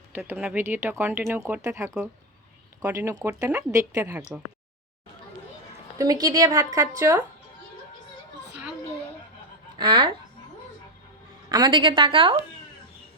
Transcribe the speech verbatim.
তো তোমরা ভিডিওটা কন্টিনিউ করতে থাকো, কন্টিনিউ করতে না দেখতে থাকো। তুমি কি দিয়ে ভাত খাচ্ছ? আর আমাদেরকে তাকাও।